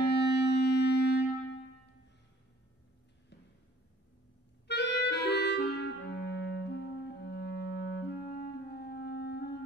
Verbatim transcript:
(no speech)